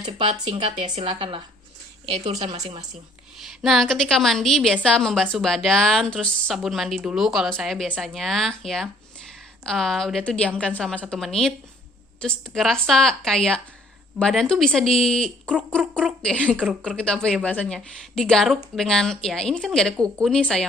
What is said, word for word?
cepat, singkat ya, silakanlah. Ya itu urusan masing-masing. Nah, ketika mandi biasa membasuh badan, terus sabun mandi dulu kalau saya biasanya ya. Uh, udah tuh diamkan selama satu menit. Terus ngerasa kayak badan tuh bisa dikruk-kruk-kruk ya, kruk-kruk itu apa ya bahasanya? Digaruk dengan, ya ini kan gak ada kuku nih saya